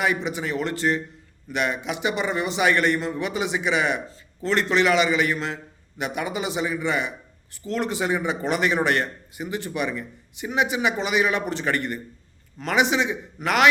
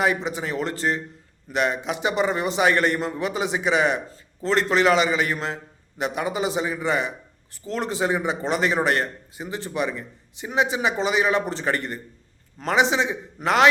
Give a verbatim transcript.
விவசாய பிரச்சனையை ஒழிச்சு இந்த கஷ்டப்படுற விவசாயிகளையும் விபத்தில் சிக்கிற கூலி தொழிலாளர்களையும் இந்த தடத்தில் செல்கின்ற ஸ்கூலுக்கு செல்கின்ற குழந்தைகளுடைய சிந்திச்சு பாருங்கள், சின்ன சின்ன குழந்தைகளெல்லாம் பிடிச்சி கடிக்குது. மனுஷனுக்கு நாய்